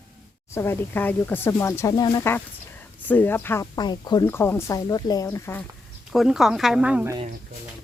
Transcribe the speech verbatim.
สวัสดีค่ะอยู่กับสมอนชาแนลนะคะเสือพาไปขนของใส่รถแล้วนะคะขนของใครมั่ง